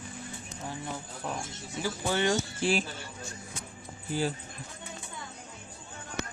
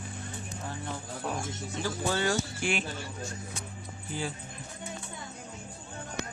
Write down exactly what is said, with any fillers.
Ano pa? Lupo-luki. Yes.